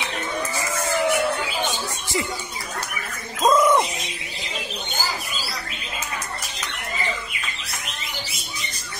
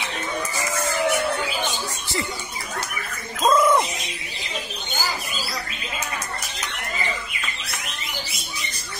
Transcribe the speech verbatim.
Sí. ¡Oh!